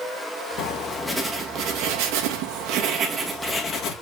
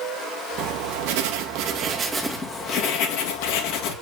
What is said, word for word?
(no speech)